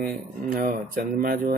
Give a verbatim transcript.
चंद्रमा जो